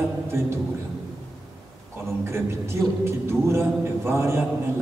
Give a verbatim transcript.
vettura, con un crepitio che dura e varia nella